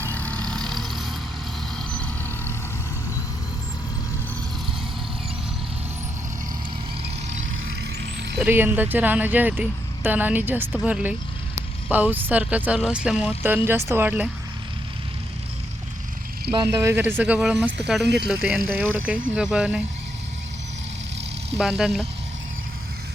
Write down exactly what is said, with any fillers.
तर यंदाचे रानं जे आहे ते तणाने जास्त भरले. पाऊस सारखा चालू असल्यामुळं तण जास्त वाढलं. बांधा वगैरेचं गबाळ मस्त काढून घेतलं होतं यंदा. एवढं काही गबाळ नाही बांधांना.